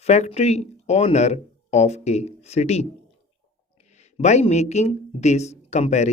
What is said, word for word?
factory owner of a city. By making this comparison,